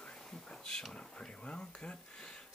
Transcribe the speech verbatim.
I think that's showing up pretty well. Good.